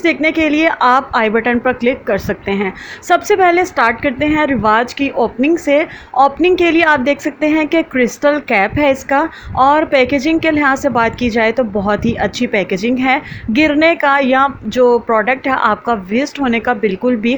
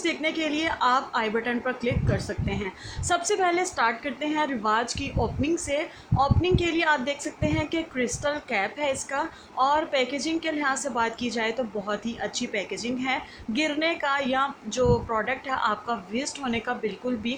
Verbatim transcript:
देखने के लिए आप आई बटन पर क्लिक कर सकते हैं। सबसे पहले स्टार्ट करते हैं रिवाज की ओपनिंग से। ओपनिंग के लिए आप देख सकते हैं कि क्रिस्टल कैप है इसका, और पैकेजिंग के लिहाज से बात की जाए तो बहुत ही अच्छी पैकेजिंग है। गिरने का या जो प्रोडक्ट है आपका वेस्ट होने का बिल्कुल भी